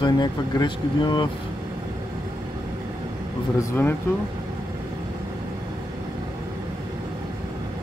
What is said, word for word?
Някаква грешка да има в връзването.